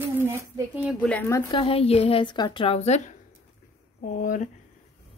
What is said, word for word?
हम नेक्स्ट देखें, ये गुल अहमद का है, ये है इसका ट्राउज़र और